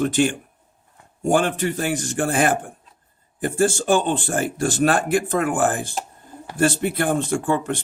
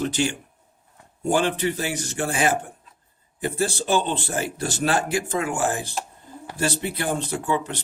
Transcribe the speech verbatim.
T. One of two things is going to happen. If this oocyte does not get fertilized, this becomes the corpus